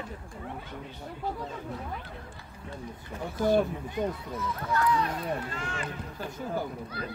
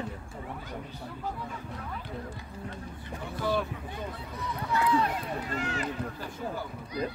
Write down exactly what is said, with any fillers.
Tylko w tą stronę.